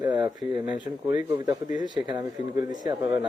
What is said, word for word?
mention করেই কবিতা দিয়েছি, সেখানে আমি পিন করে দিচ্ছি, আপনারা